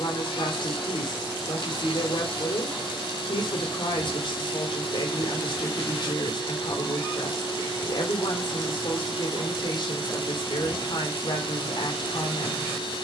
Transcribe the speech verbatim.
on this lasting peace. Thus you see their wept word? Peace were the cries which the soldiers vaguely understood to be jeers and probably threats. To everyone seemed disposed to give imitations of this very kind rather than act calmly.